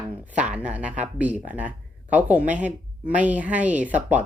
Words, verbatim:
ศาลน่ะนะครับบีบนะเขาคงไม่ให้ไม่ให้สปอต